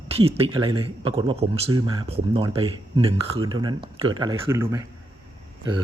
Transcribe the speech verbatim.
ที่ติอะไรเลยปรากฏว่าผมซื้อมาผมนอนไปหนึ่งคืนเท่านั้นเกิดอะไรขึ้นรู้ไหมเออ